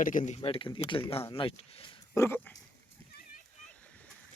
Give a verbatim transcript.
బయటకింది బయటకింది ఇట్లది right ఉరుకు